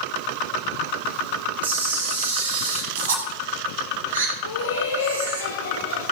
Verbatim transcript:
(no speech)